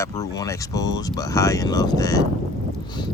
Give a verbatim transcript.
Taproot one exposed, but high enough that